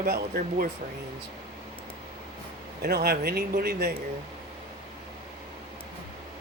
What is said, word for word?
about with their boyfriends. They don't have anybody there.